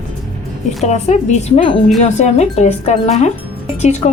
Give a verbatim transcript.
इस तरह से बीच में उंगलियों से हमें प्रेस करना है। एक चीज़ को